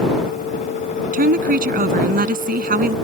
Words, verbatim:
Turn the creature over and let us see how he